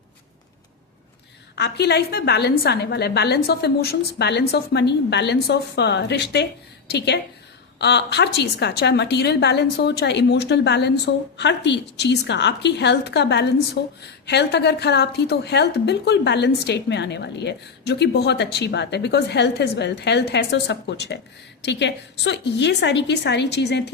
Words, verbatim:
आपकी लाइफ में बैलेंस आने वाला है, balance of emotions, balance of money, balance of रिश्ते, ठीक है। uh, हर चीज का, चाहे मटेरियल बैलेंस हो, चाहे इमोशनल बैलेंस हो, हर चीज का, आपकी हेल्थ का बैलेंस हो। हेल्थ अगर खराब थी तो हेल्थ बिल्कुल बैलेंस स्टेट में आने वाली है, जो कि बहुत अच्छी बात है, because health is wealth, health है तो सब कुछ है, ठीक है। सो so, ये सारी की सारी चीजें थी।